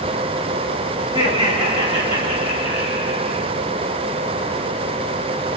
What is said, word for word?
(no speech)